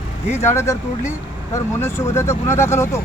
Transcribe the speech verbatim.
ही झाडं जर तोडली तर मनुष्यवधाचा गुन्हा दाखल होतो.